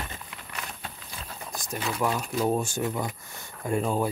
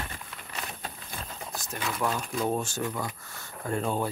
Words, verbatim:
Step over, lower, step over. I don't know what